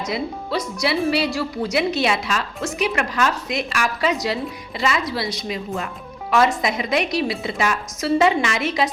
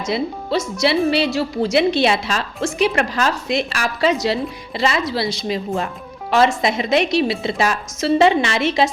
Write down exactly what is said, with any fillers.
जन उस जन्म में जो पूजन किया था उसके प्रभाव से आपका जन्म राजवंश में हुआ और सहृदय की मित्रता सुंदर नारी का